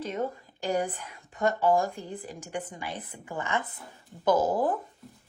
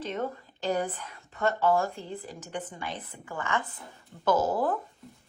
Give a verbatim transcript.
do is put all of these into this nice glass bowl.